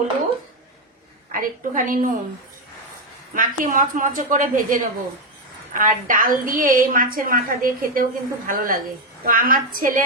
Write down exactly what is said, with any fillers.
হলুদ আর একটুখানি নুন মাখিয়ে মচমচে করে ভেজে নেব। আর ডাল দিয়ে এই মাছের মাথা দিয়ে খেতেও কিন্তু ভালো লাগে। তো আমার ছেলে